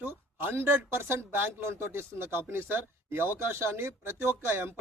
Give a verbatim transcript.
Hundred percent bank loan తోటి ఇస్తున్న company sir. ఈ అవకాశాన్ని ప్రతి ఒక్క ఎంప్లాయ్